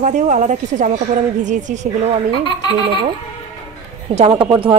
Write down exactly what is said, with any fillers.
বাদেও আলাদা কিছু জামা কাপড় আমি ভিজিয়েছি, সেগুলো আমি ধুয়ে নেব। জামা কাপড় ধোয়া